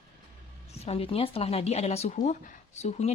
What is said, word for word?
Selanjutnya setelah nadi adalah suhu. Suhunya